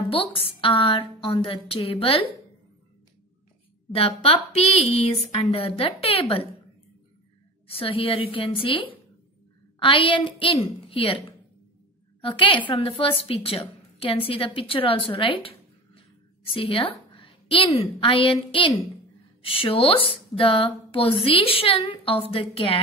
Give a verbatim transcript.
Books are on the table. The puppy is under the table. So here you can see I and in here. Okay, from the first picture. You can see the picture also, right? See here. In, I and in shows the position of the cat